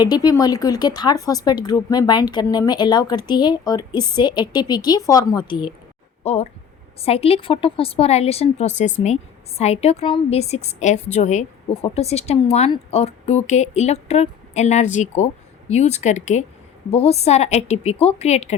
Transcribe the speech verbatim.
ADP molecule के third phosphate group में bind करने में अलाउ करती है और इससे एटीपी की फॉर्म होती है। और साइक्लिक फोटोफॉस्फोराइलेशन प्रोसेस में साइटोक्रोम बी सिक्स एफ जो है वो फोटोसिस्टम वन और टू के इलेक्ट्रिक एनर्जी को यूज करके बहुत सारा एटीपी को क्रिएट कर